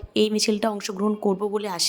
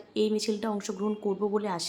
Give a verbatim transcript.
এই মিছিলটা অংশগ্রহণ করব বলে আসি